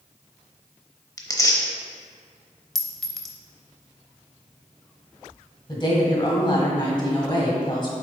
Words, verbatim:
The date of your own letter, nineteen oh eight, tells